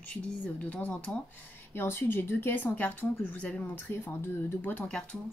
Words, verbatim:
j'utilise de temps en temps. Et ensuite j'ai deux caisses en carton que je vous avais montré, enfin deux, deux boîtes en carton